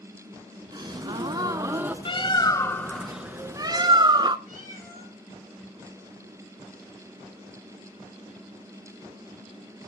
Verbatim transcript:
(no speech)